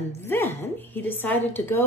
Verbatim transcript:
And then he decided to go